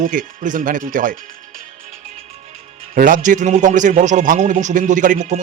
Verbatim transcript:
মুখে প্রিজন ভ্যানে তুলতে হয়। রাজ্যে তৃণমূল কংগ্রেসের বড়সড় ভাঙন এবং শুভেন্দু অধিকারীর মুখ্যমন্ত্রী